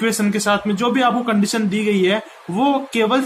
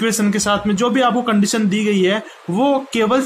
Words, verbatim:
equation के साथ में जो भी आपको कंडीशन दी गई है वो केवल